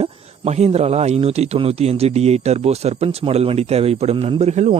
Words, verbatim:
மஹேந்திரால ஐநூற்றி தொண்ணூற்றி அஞ்சு டி எயிட் டர்போ சர்பன்ஸ் மாடல் வண்டி தேவைப்படும் நண்பர்கள்